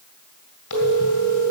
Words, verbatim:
(no speech)